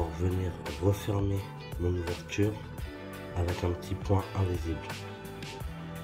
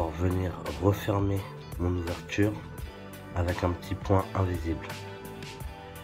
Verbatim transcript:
On va venir refermer mon ouverture avec un petit point invisible.